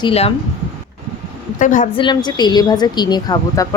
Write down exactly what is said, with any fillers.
দিলাম, তাই ভাবছিলাম যে তেলে ভাজা কিনে খাবো। তারপর